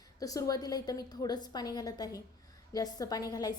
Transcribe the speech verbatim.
तर सुरुवातीला इथं मी थोडंच पाणी घालत आहे, जास्त पाणी घालायचं